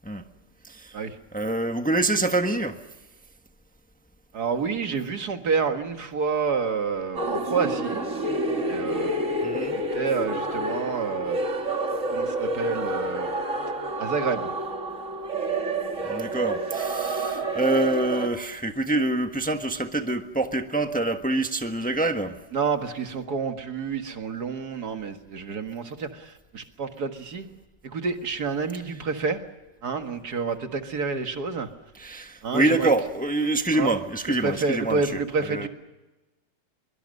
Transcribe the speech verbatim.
Hmm. Ah oui. Euh, vous connaissez sa famille? Alors oui, j'ai vu son père une fois euh, en Croatie. Et, euh, Mhm. c'était euh, justement, euh, comment ça s'appelle, euh, à Zagreb. D'accord. Euh, écoutez, le, le plus simple, ce serait peut-être de porter plainte à la police de Zagreb. Non, parce qu'ils sont corrompus, ils sont longs. Non, mais je vais jamais m'en sortir. Je porte plainte ici. Écoutez, je suis un ami du préfet, hein, donc euh, on va peut-être accélérer les choses. Hein, Oui, j'aimerais, d'accord. Oui, hein, Excusez-moi, le excusez-moi, préfet, le, excusez-moi, pré- le monsieur. préfet du Euh,